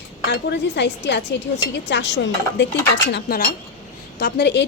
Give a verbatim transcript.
তারপরে যে সাইজটি আছে এটি হচ্ছে কি চারশো এম এল, দেখতেই পাচ্ছেন আপনারা। তো আপনারা এই